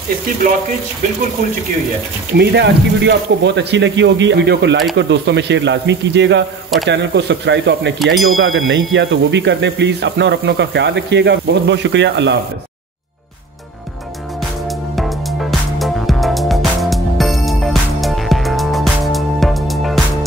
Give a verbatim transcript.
इसकी ब्लॉकेज बिल्कुल खुल चुकी हुई है। उम्मीद है आज की वीडियो आपको बहुत अच्छी लगी होगी। वीडियो को लाइक और दोस्तों में शेयर लाजमी कीजिएगा और चैनल को सब्सक्राइब तो आपने किया ही होगा, अगर नहीं किया तो वो भी कर दें प्लीज। अपना और अपनों का ख्याल रखिएगा। बहुत बहुत शुक्रिया। अल्लाह हाफ़िज़।